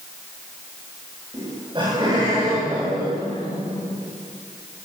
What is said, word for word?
(no speech)